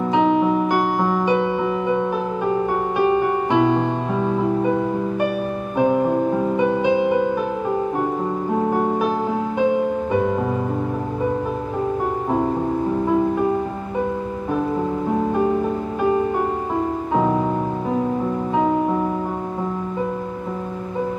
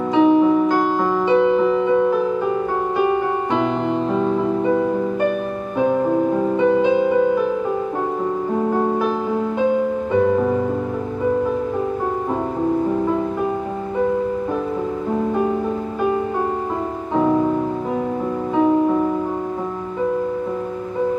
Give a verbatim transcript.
(no speech)